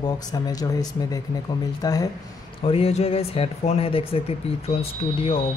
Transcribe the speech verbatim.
Box हमें जो है इसमें देखने को मिलता है। और ये जो है हेडफोन है, देख सकते हैं पीट्रोन स्टूडियो